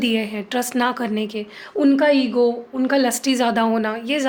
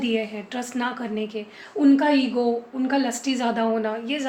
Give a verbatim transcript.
दिए हैं ट्रस्ट ना करने के, उनका ईगो, उनका लस्टी ज़्यादा होना, ये